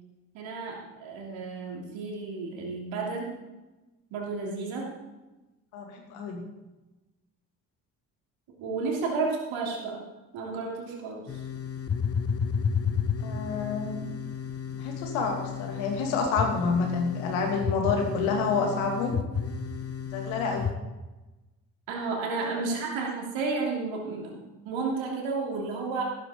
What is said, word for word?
هنا آه، في ال- البادل برضو لذيذة. اه بحبه قوي. ونفسي اجرب سكواش بقى، انا مجربتوش خالص. آه، بحسه صعب الصراحة، يعني بحسه أصعبهم عامة، ألعاب المضارب كلها هو أصعبهم، زغللة قوي. انا انا مش عارفه، انا حاساه يعني م- ممتع كده، واللي هو